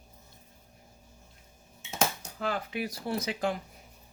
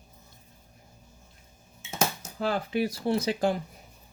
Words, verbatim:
Half tea spoon से कम।